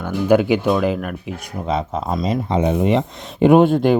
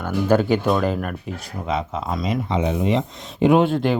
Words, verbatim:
అందరికీ తోడై నడిపించును గాక. ఆమేన్. హల్లెలూయా. ఈరోజు దేవుడు